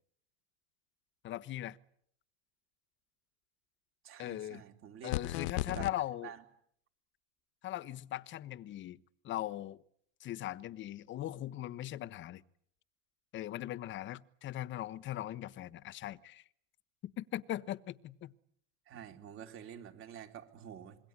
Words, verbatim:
สำหรับพี่นะเออใช่ใช่ผมเออเล่นคือถ้าถ้าถ้าเรา นานถ้าเราอินสต u ั t ชั่นกันดีเราสื่อสารกันดีโอเวอร์คุกมันไม่ใช่ปัญหาเลยเออมันจะเป็นปัญหาถ้าถ้าถ้าถ้าน้องถ้าน้องเล่นกับแฟนนะอ่ะใช่ ใช่ผมก็เคยเล่นแบบแรกๆก็โอ้โห